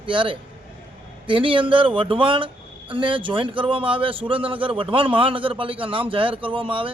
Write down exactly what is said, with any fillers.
ત્યારે તેની અંદર વઢવાણ ને જોઈન્ટ કરવામાં આવે, સુરેન્દ્રનગર વઢવાણ મહાનગરપાલિકા નામ જાહેર કરવામાં આવે